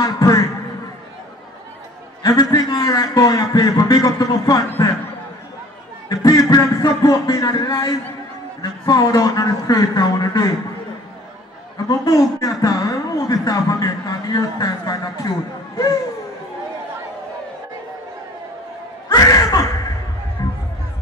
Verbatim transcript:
and pray. Everything alright, boy and people. Big up to my fans them. The people that support me in the live and them forward out on the street I want to do it. I'm going to move that out. I'm going to move this off of me because my hairstyle kind of cute. Ready, man?